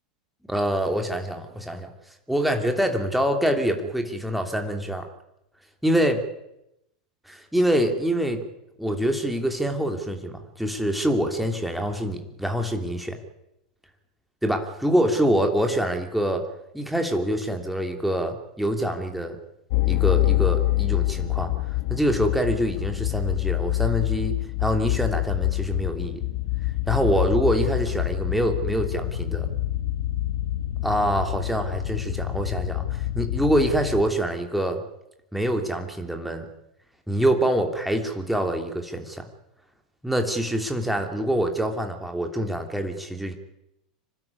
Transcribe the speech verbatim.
呃，我想想，我想想，我感觉再怎么着概率也不会提升到三分之二，因为因为因为我觉得是一个先后的顺序嘛，就是是我先选，然后是你，然后是你选，对吧？如果是我我选了一个，一开始我就选择了一个有奖励的一个一个一种情况，那这个时候概率就已经是三分之一了，我三分之一，然后你选哪扇门其实没有意义。然后我如果一开始选了一个没有没有奖品的，啊，好像还真是这样。我想想，你如果一开始我选了一个没有奖品的门，你又帮我排除掉了一个选项，那其实剩下如果我交换的话，我中奖的概率其实就